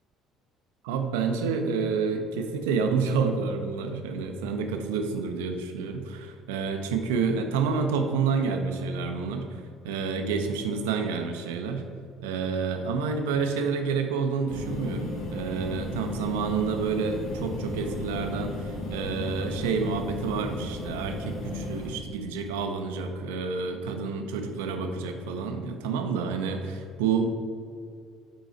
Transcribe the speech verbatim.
Abi bence e, kesinlikle yanlış algılar bunlar. Yani sen de katılıyorsundur diye düşünüyorum. E, çünkü e, tamamen toplumdan gelme şeyler bunlar. E, geçmişimizden gelme şeyler. E, ama hani böyle şeylere gerek olduğunu düşünmüyorum. E, tam zamanında böyle çok çok eskilerden e, şey muhabbeti varmış işte erkek güçlü işte gidecek avlanacak, e, kadın çocuklara bakacak falan. Ya tamam da hani bu